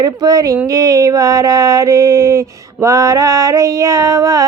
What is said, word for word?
இருப்பர் இங்கே வாராரே வாராரையா வா